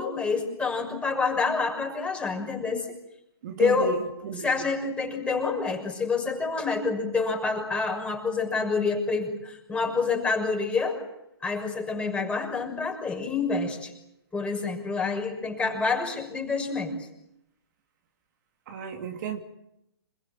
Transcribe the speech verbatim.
todo mês, tanto para guardar lá para viajar, entendeu? Eu, se a gente tem que ter uma meta, se você tem uma meta de ter uma, uma aposentadoria, uma aposentadoria, aí você também vai guardando para ter e investe, por exemplo, aí tem vários tipos de investimentos. Ai, eu entendo.